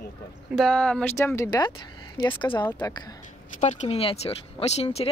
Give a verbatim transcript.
Да, мы ждем ребят, я сказала так, в парке миниатюр. Очень интересно.